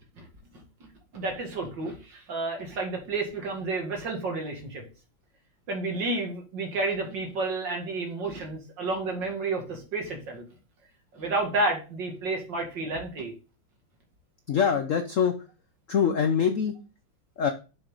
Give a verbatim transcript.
That is so true. Uh, it's like the place becomes a vessel for relationships. When we leave, we carry the people and the emotions along the memory of the space itself. Without that, the place might feel empty. Yeah, that's so true. And maybe uh,